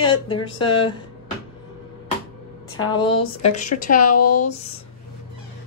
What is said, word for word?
There's a towels, extra towels.